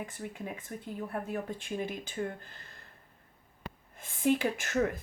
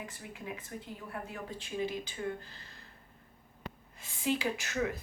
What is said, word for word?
reconnects with you, you'll have the opportunity to seek a truth